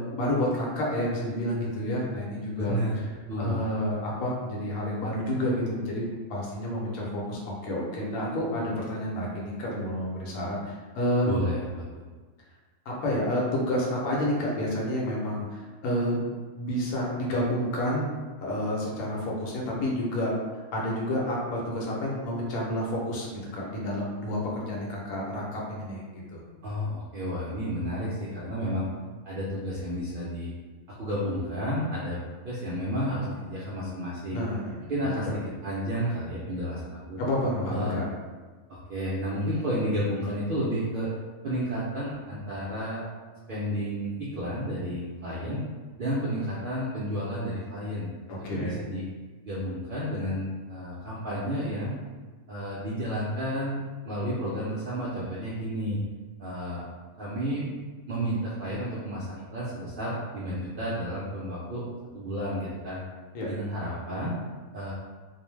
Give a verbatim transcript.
baru buat Kakak ya bisa dibilang gitu ya. Nah ini juga, Bener, mhm. eee, apa, menjadi hal yang baru juga gitu, jadi pastinya memecah fokus, oke oke. Nah aku ada pertanyaan lagi nih Kak, kalau boleh saran, eee Boleh boleh. apa ya, eee, tugas apa aja nih Kak biasanya yang memang, eee, bisa digabungkan, eee, secara fokusnya tapi juga ada juga a eee, tugas apa yang memecah belah fokus gitu Kak di dalam dua pekerjaan yang Kakak rangkap ini nih, gitu? Oh oke, wah ini menarik sih karena memang ada tugas yang bisa di aku gabungkan, ada tugas yang memang harus dikerjakan masing-masing. Nah, Mungkin gimana akan tuh Kak? sedikit panjang kali ya penjelasan aku, Nggak papa nggak papa eee, Kak. oke. Nah mungkin kalau yang digabungkan itu lebih ke peningkatan antara spending iklan dari klien dan peningkatan penjualan dari klien. Itu Oke. bisa digabungkan dengan, eee, kampanye yang, eee, dijalankan melalui program bersama. Contohnya gini, eee, kami meminta klien untuk memasang iklan sebesar lima juta dalam kurun waktu satu bulan gitu kan, Iya. dengan harapan, eee